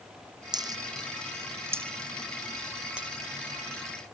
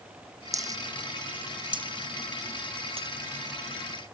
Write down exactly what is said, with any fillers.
(no speech)